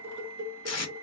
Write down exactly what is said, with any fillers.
(no speech)